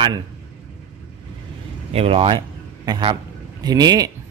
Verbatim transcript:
อันเรียบร้อยนะครับทีนี้